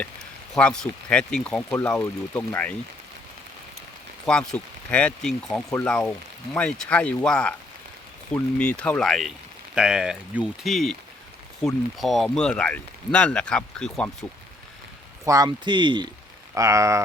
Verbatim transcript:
ความสุขแท้จริงของคนเราอยู่ตรงไหนความสุขแท้จริงของคนเราไม่ใช่ว่าคุณมีเท่าไหร่แต่อยู่ที่คุณพอเมื่อไหร่นั่นแหละครับคือความสุขความที่